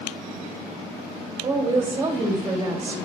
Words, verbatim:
Oh, we'll sell him for that.